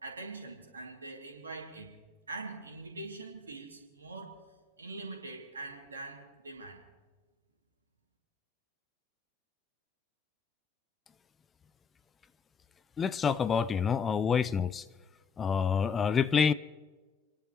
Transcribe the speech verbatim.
attentions and they invited, and invitation feels more unlimited and than demand. Let's talk about you know uh, voice notes, uh, uh, replaying